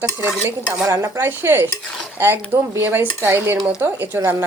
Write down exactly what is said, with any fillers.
ছেড়ে দিলে কিন্তু আমার রান্না প্রায় শেষ। একদম বিয়েবাড়ি স্টাইলের মতো এঁচোড় রান্না